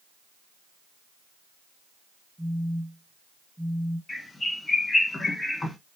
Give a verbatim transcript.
(no speech)